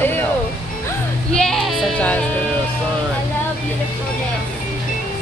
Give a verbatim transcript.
Ew. Yay! Hello, beautifulness.